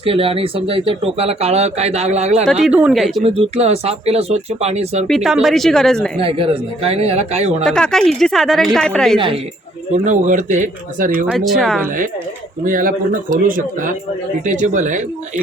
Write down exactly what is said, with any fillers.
केलं आणि समजा इथे टोकाला काळा काय दाग लागला तर ती धुवून घ्यायची. तुम्ही धुतलं, साफ केलं, स्वच्छ पाणी सर पितांबरीची गरज नाही नाही गरज नाही काय नाही, याला काय होणार. तर काका ही जी साधारण काय प्राइस आहे? पूर्ण उघडते असं रिव्हर आहे, तुम्ही याला पूर्ण खोलू शकता, डिटेचेबल आहे.